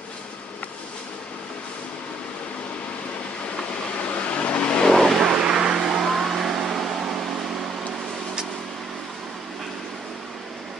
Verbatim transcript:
(no speech)